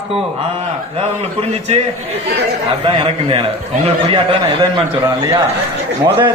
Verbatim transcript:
உங்களுக்கு புரிஞ்சிச்சு? அதுதான் எனக்கு உங்களுக்கு புரியாட்டா நான் எதை சொல்றேன் இல்லையா? முத